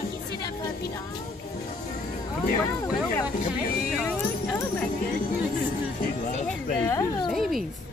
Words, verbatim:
You see that puppy dog? Oh, yeah. Well, well, oh my goodness. Say hello. Babies.